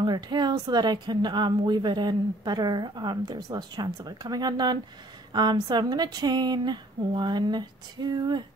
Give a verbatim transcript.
longer tail so that I can um, weave it in better. Um, there's less chance of it coming undone. Um, so I'm going to chain one, two,